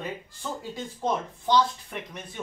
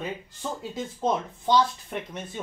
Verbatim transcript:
so it is called fast frequency